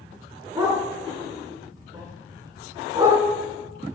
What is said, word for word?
(no speech)